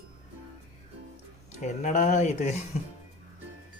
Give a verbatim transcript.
என்னடா இது?